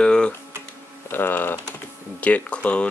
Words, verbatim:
uh, get clone